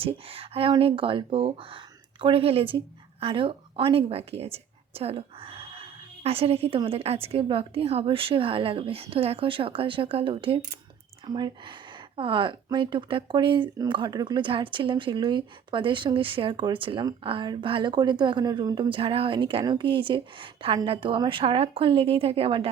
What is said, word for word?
যাচ্ছি, আর অনেক গল্প করে ফেলেছি, আরও অনেক বাকি আছে। চলো, আশা রাখি তোমাদের আজকের ব্লগটি অবশ্যই ভালো লাগবে। তো দেখো, সকাল সকাল উঠে আমার মানে টুকটাক করে ঘরগুলো ঝাড়ছিলাম, সেগুলোই তোমাদের সঙ্গে শেয়ার করেছিলাম। আর ভালো করে তো এখনও রুম টুম ঝাড়া হয়নি, কেন কি এই যে ঠান্ডা তো আমার সারাক্ষণ লেগেই থাকে। আমার